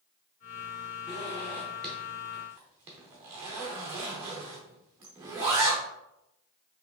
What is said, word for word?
(no speech)